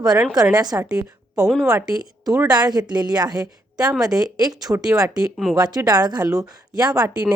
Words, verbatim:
वरण करण्यासाठी पाऊण वाटी तूर डाळ घेतलेली आहे, त्यामध्ये एक छोटी वाटी मुगाची डाळ घालू. या वाटीने